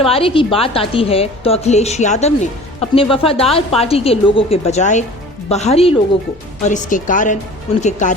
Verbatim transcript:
बंटवारे की बात आती है तो अखिलेश यादव ने अपने वफादार पार्टी के लोगों के बजाय बाहरी लोगों को, और इसके कारण उनके कार्य